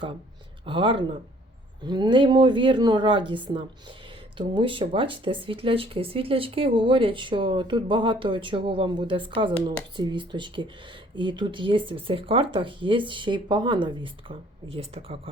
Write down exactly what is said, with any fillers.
гарна, неймовірно радісна. Тому що, бачите, світлячки. Світлячки говорять, що тут багато чого вам буде сказано в цій вісточці. І тут є в цих картах є ще й погана вістка. Є така карта.